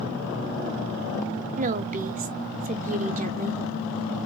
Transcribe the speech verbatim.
No, Beast, said Beauty gently.